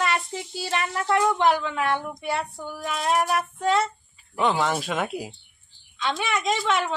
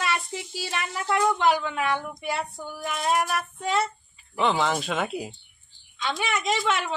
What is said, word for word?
আজকে কি রান্না করবো বলবো না, আলু পেঁয়াজ চুল যাচ্ছে। ও মাংস নাকি? আমি আগেই বলবো।